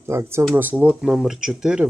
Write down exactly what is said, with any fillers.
Так, це в нас лот номер чотири.